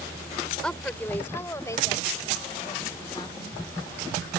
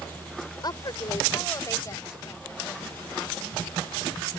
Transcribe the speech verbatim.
Up Hercules. Oh, thank you.